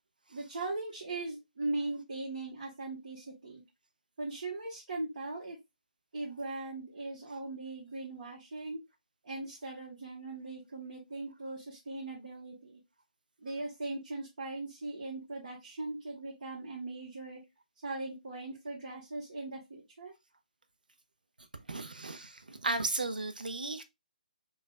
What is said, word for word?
The challenge is maintaining authenticity. Consumers can tell if a brand is only greenwashing instead of genuinely committing to sustainability. Do you think transparency in production could become a major selling point for dresses in the future? Absolutely.